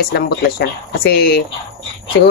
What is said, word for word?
lambot na siya. Kasi siguro